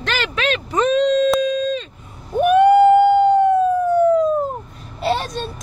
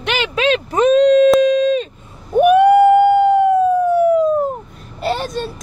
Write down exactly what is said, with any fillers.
day, baby! Woo! Isn't